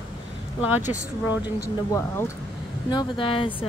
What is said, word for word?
largest rodent in the world. And over there is